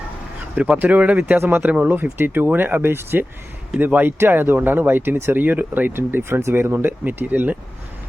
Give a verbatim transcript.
ഒരു പത്ത് രൂപയുടെ വ്യത്യാസം മാത്രമേ ഉള്ളൂ. ഫിഫ്റ്റി ടൂവിനെ അപേക്ഷിച്ച് ഇത് വൈറ്റ് ആയതുകൊണ്ടാണ് വൈറ്റിന് ചെറിയൊരു റേറ്റിന് ഡിഫറൻസ് വരുന്നുണ്ട് മെറ്റീരിയലിന്.